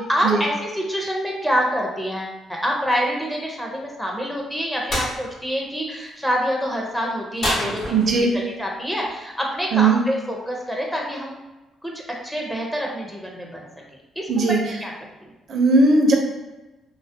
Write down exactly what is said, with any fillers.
आप जी। ऐसी सिचुएशन में क्या करती हैं? आप प्रायोरिटी देके शादी में शामिल होती हैं या फिर आप सोचती हैं कि शादियाँ तो हर साल होती हैं, दो दो तीन तीन जी। निकल ही जाती है, अपने काम हाँ। पे फ़ोकस करें ताकि हम कुछ अच्छे बेहतर अपने जीवन में बन सकें। इस जी। मोमेंट में क्या करती हैं? उम,